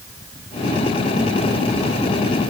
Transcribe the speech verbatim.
(no speech)